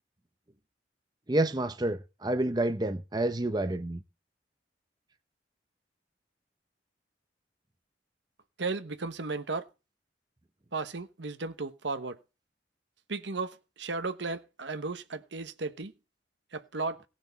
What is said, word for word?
Yes, master, I will guide them as you guided me. Kyle becomes a mentor, passing wisdom to forward. Speaking of Shadow Clan ambush at age thirty, a plot